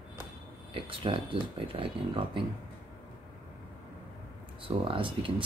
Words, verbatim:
extract this by dragging and dropping. So as we can